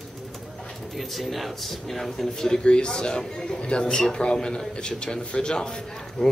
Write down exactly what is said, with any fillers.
You can see now it's, you know, within a few degrees, so it doesn't see a problem, and it should turn the fridge off.